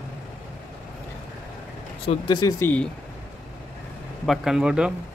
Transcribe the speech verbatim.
So this is the buck converter.